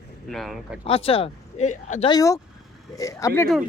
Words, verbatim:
না। আচ্ছা, যাই হোক, আপনি একটু